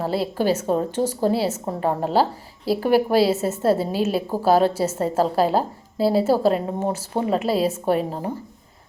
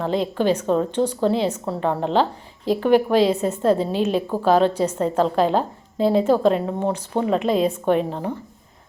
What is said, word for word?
అలా ఎక్కువ వేసుకో చూసుకొని వేసుకుంటా ఉండాలా. ఎక్కువ ఎక్కువ వేసేస్తే అది నీళ్ళు ఎక్కువ కారొచ్చేస్తాయి తలకాయలా. నేనైతే ఒక రెండు మూడు స్పూన్లు అట్లా వేసుకున్నాను.